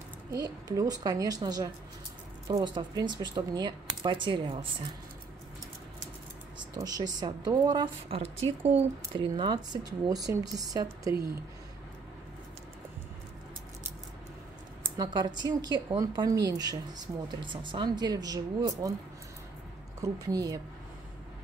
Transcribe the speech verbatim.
И плюс, конечно же, просто, в принципе, чтобы не потерялся. сто шестьдесят долларов, артикул тринадцать восемьдесят три. На картинке он поменьше смотрится, на самом деле вживую он крупнее.